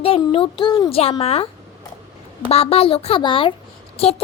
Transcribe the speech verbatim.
নতুন জামা বাবা লো খাবার খেতে